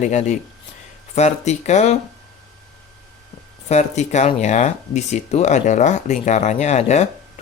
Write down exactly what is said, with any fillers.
adik-adik. Vertikal vertikalnya di situ adalah lingkarannya ada